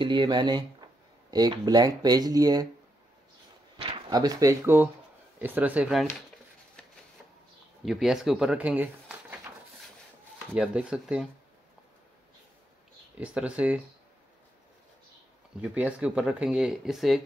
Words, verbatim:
के लिए मैंने एक ब्लैंक पेज लिया है। अब इस पेज को इस तरह से फ्रेंड्स यूपीएस के ऊपर रखेंगे। ये आप देख सकते हैं, इस तरह से यूपीएस के ऊपर रखेंगे। इस एक